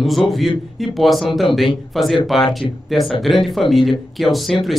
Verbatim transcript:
nos ouvir e possam também fazer parte dessa grande família que é o Centro